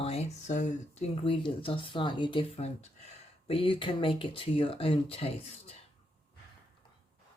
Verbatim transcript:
so the ingredients are slightly different, but you can make it to your own taste.